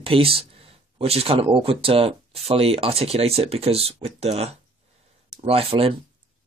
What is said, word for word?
piece, which is kind of awkward to fully articulate it because with the rifle in.